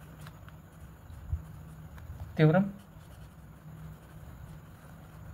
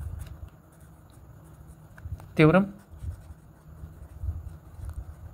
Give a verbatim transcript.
theorem.